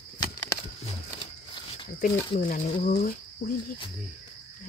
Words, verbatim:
เป็นมือนั่นเลยเฮ้ยอุ้ยนี่